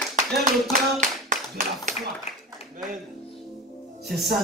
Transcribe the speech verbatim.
est le temps de la foi. C'est ça.